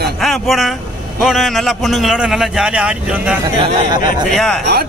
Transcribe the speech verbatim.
போனேன் போனேன் நல்லா பொண்ணுங்களோட நல்லா ஜாலியா ஆடிட்டு வந்தேன். சரியா?